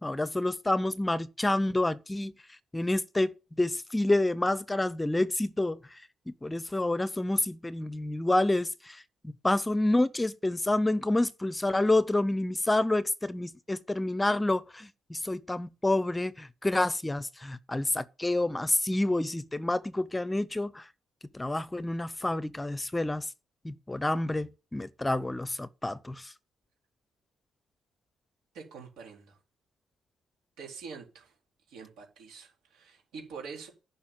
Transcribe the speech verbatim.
Ahora solo estamos marchando aquí en este desfile de máscaras del éxito y por eso ahora somos hiperindividuales. Paso noches pensando en cómo expulsar al otro, minimizarlo, extermi- exterminarlo. Y soy tan pobre gracias al saqueo masivo y sistemático que han hecho que trabajo en una fábrica de suelas y por hambre me trago los zapatos. Te comprendo, te siento y empatizo. Y por eso